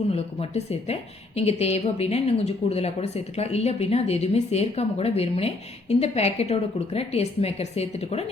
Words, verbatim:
அளவுக்கு மட்டும் சேர்த்தேன். நீங்கள் தேவை அப்படின்னா இன்னும் கொஞ்சம் கூடுதலாக கூட சேர்த்துக்கலாம். இல்லை அப்படின்னா அது எதுவுமே சேர்க்காம கூட வெறுமனே இந்த பேக்கெட்டோட கொடுக்குற டேஸ்ட் மேக்கர் சேர்த்துட்டு கூட